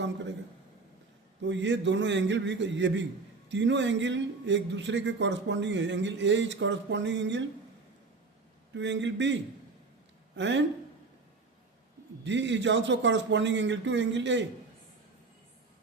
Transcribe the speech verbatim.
काम करेगा। तो ये दोनों एंगल भी, ये भी तीनों एंगल एक दूसरे के कॉरस्पॉन्डिंग है। Angle A is corresponding angle two angle B and D is also corresponding angle two angle A.